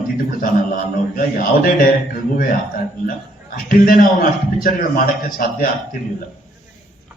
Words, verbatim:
ತಿದ್ದುಬಿಡ್ತಾನಲ್ಲ ಅನ್ನೋರಿಗೆ ಯಾವುದೇ ಡೈರೆಕ್ಟರ್ಗೂ ಆಗ್ತಾ ಇರಲಿಲ್ಲ. ಅಷ್ಟಿಲ್ಲದೆ ನಾವು ಅಷ್ಟು ಪಿಕ್ಚರ್ಗಳು ಮಾಡೋಕ್ಕೆ ಸಾಧ್ಯ ಆಗ್ತಿರ್ಲಿಲ್ಲ.